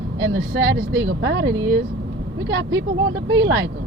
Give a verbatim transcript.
And the saddest thing about it is, we got people wanting to be like them.